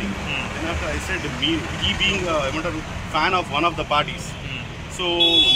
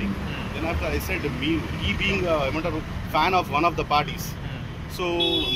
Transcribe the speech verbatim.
Then after I said me, he being uh, a fan of one of the parties. So